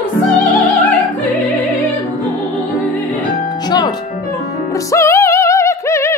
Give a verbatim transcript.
Short.